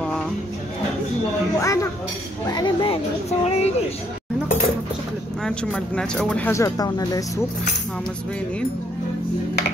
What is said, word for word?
وانا وانا مالي تصورينيش. هنا قطعه تقلب. ها انتم البنات اول حاجه عطاونا لي سوق، ها هما زوينين.